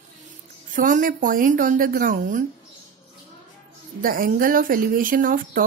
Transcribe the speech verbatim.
From a point on the ground, the angle of elevation of top